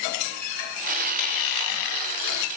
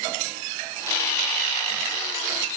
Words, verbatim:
(no speech)